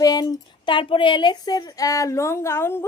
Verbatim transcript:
pen, তারপরে অ্যালেক্সের long গাউনগুলো